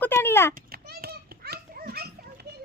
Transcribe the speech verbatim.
त्यांना